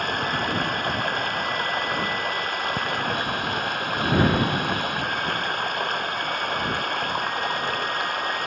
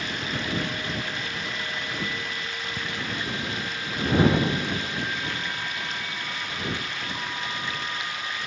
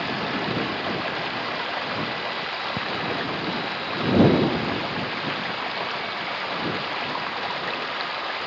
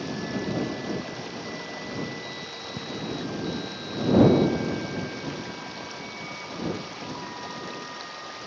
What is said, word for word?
(no speech)